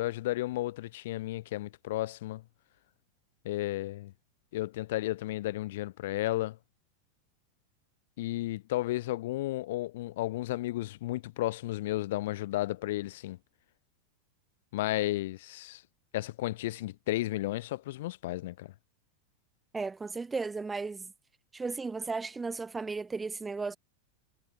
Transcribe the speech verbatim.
Eu ajudaria uma outra tia minha que é muito próxima. É, eu tentaria também daria um dinheiro pra ela. E talvez algum, ou um- alguns amigos muito próximos meus dar uma ajudada pra eles, sim. Mas essa quantia assim de três milhões só pros meus pais, né, cara? É, com certeza, mas, tipo assim, você acha que na sua família teria esse negócio?